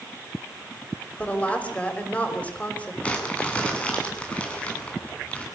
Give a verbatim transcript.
Alaska and not Wisconsin.